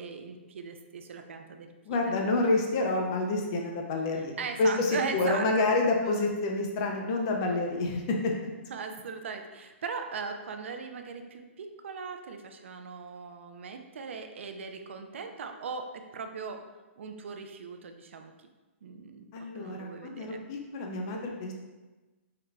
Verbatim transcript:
il piede steso e la pianta del Guarda, piede. non rischierò il mal di schiena da ballerina, Eh, questo esatto, sicuro, magari da esatto. posizioni strane, non da ballerine. Assolutamente. Però, uhm, quando eri magari più piccola te li facevano mettere ed eri contenta o è proprio un tuo rifiuto, diciamo, chi mhmm, proprio non li Allora, vuoi quando ero vedere? piccola mia madre pens